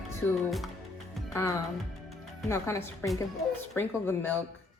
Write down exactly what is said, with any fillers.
to, um, you know, kind of sprinkle, sprinkle the milk